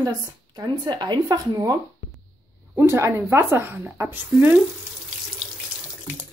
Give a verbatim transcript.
Das Ganze einfach nur unter einem Wasserhahn abspülen.